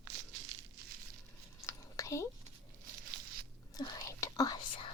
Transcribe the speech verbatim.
Okay. Alright, awesome.